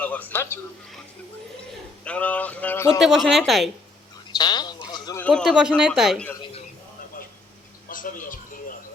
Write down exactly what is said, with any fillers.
পড়তে বসে নাই তাই পড়তে বসে নাই তাই